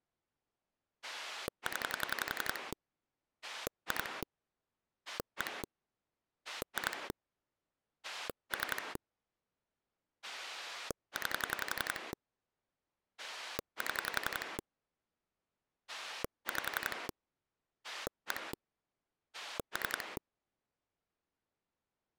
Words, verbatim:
(no speech)